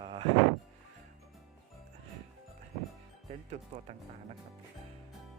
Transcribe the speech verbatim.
เป็นจุดตรวจต่างๆนะครับ